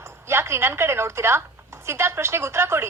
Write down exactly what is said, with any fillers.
ಯಾಕ್ರಿ ನನ್ ಕಡೆ ನೋಡ್ತೀರಾ? ಸಿದ್ಧಾರ್ಥ್ ಪ್ರಶ್ನೆಗೆ ಉತ್ತರ ಕೊಡಿ.